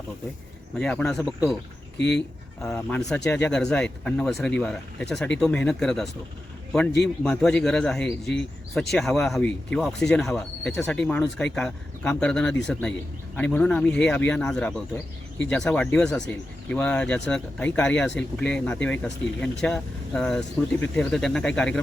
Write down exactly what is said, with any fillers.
होतो आहे. म्हणजे आपण असं बघतो की माणसाच्या ज्या गरजा आहेत, अन्न वस्त्र निवारा, त्याच्यासाठी तो मेहनत करत असतो. पण जी महत्त्वाची गरज आहे, जी स्वच्छ हवा हवी किंवा ऑक्सिजन हवा, त्याच्यासाठी माणूस काही का काम करताना दिसत नाही आहे. आणि म्हणून आम्ही हे अभियान आज राबवतो आहे की ज्याचा वाढदिवस असेल किंवा ज्याचं काही कार्य असेल, कुठले नातेवाईक असतील, यांच्या स्मृतीप्रित्यर्थ त्यांना काही कार्यक्रम